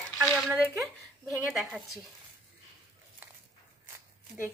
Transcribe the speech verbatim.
আমি আপনাদেরকে ভেঙে দেখাচ্ছি।